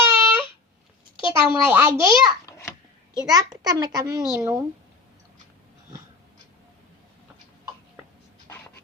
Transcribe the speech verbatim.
Kita mulai aja yuk. Kita pertama-tama minum.